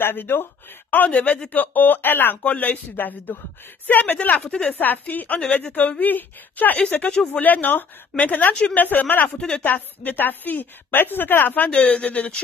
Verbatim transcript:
Davido, on devait dire que oh, elle a encore l'œil sur Davido. Si elle mettait la photo de sa fille, on devait dire que oui, tu as eu ce que tu voulais, non? Maintenant, tu mets seulement la photo de ta, de ta fille. Ben, tu sais que la fin de, de, de, de